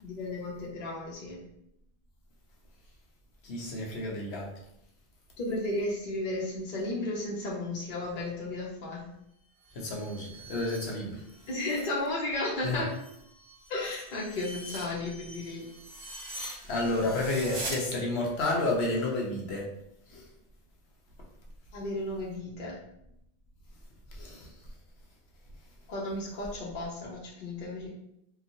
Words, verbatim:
Dipende quanto è grave, sì. Chi se ne frega degli altri? Tu preferiresti vivere senza libri o senza musica? Vabbè, che te lo chiedo a fare. Senza musica, eh, senza libri. Senza musica? Anche io senza libri direi. Allora, preferiresti essere immortale o avere nove vite? Avere nove vite. Quando mi scoccio basta, faccio finite così.